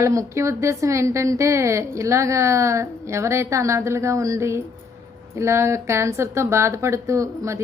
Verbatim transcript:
వాళ్ళ ముఖ్య ఉద్దేశం ఏంటంటే ఇలాగా ఎవరైతే అనాథలుగా ఉండి ఇలా క్యాన్సర్తో బాధపడుతూ మరి